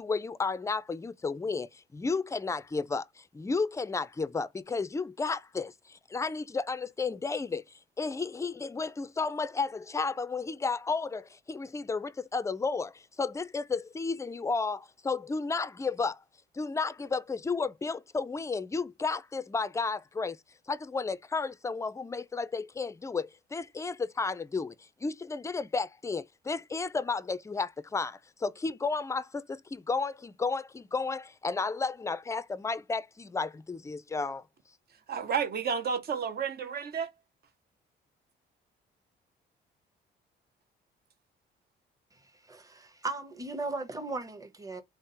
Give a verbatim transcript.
where you are now for you to win. You cannot give up. You cannot give up because you got this. And I need you to understand David. And he, he went through so much as a child, but when he got older, he received the riches of the Lord. So this is the season, you all. So do not give up. Do not give up because you were built to win. You got this by God's grace. So I just want to encourage someone who may feel like they can't do it. This is the time to do it. You shouldn't have did it back then. This is the mountain that you have to climb. So keep going, my sisters. Keep going, keep going, keep going. And I love you. Now pass the mic back to you, Life Enthusiast Joan. All right, we're going to go to Lorinda Rinda. Um, you know what? Good morning again.